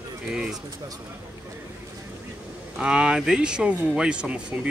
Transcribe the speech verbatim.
Eh. Ah, the issue of why some Mufumbi